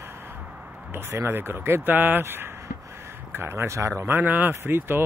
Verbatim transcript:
docena de croquetas, calamares a la romana, frito.